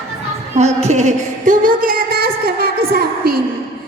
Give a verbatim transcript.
Oke, tubuh ke atas, kepala ke samping.